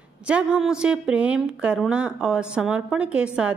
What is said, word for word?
जब हम उसे प्रेम, करुणा और समर्पण के साथ